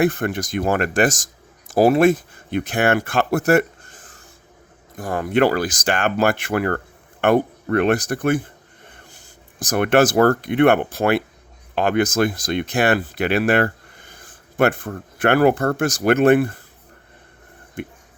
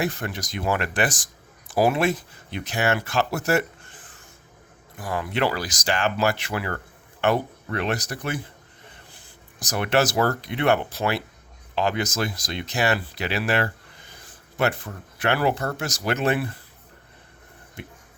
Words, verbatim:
and just you wanted this only, you can cut with it. Um, you don't really stab much when you're out, realistically. So it does work. You do have a point, obviously, so you can get in there. But for general purpose, whittling,